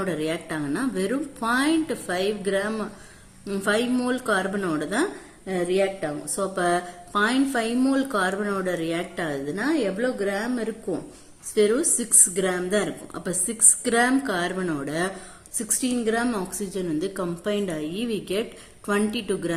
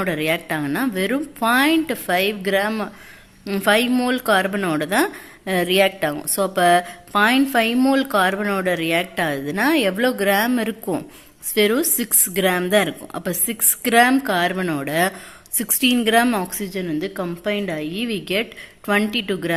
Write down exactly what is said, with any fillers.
React ஆகுனா வெறும் point five gram five mole கார்பனோட தான் ரியாக்ட் ஆகும். ஸோ இப்போ பாயிண்ட் ஃபைவ் மோல் கார்பனோட ரியாக்ட் ஆகுதுன்னா எவ்வளோ கிராம் இருக்கும்? வெறும் சிக்ஸ் கிராம் தான் இருக்கும். அப்போ six gram கார்பனோட sixteen gram oxygen வந்து கம்பைன்ட் ஆகி we get twenty two gram